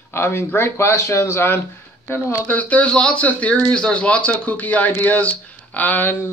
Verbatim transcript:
I mean, great questions, and you know, there's there's lots of theories, there's lots of kooky ideas, and